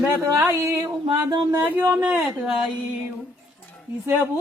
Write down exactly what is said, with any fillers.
Me traiu, madame Negio me traiu. E se